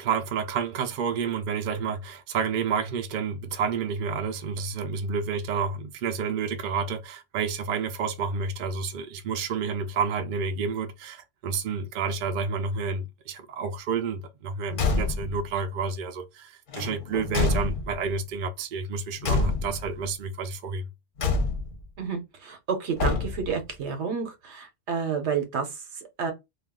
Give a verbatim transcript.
Plan von der Krankenkasse vorgegeben und wenn ich, sage ich mal, sage: „Ne, mache ich nicht“, dann bezahlen die mir nicht mehr alles und das ist halt 'n bisschen blöd, wenn ich da auch in finanzielle Nöte gerate, weil ich's auf eigene Faust machen möchte. Also, es ich muss schon mich an den Plan halten, der mir gegeben wird. Ansonsten gerate ich da, sage ich mal, noch mehr in ich habe auch Schulden, noch mehr in finanzielle Notlage quasi. Also, wahrscheinlich blöd, wenn ich dann mein eigenes Ding abziehe. Ich muss mich schon an das halten, was sie mir quasi vorgeben. Mhm. Okay, danke für die Erklärung, äh, weil das, äh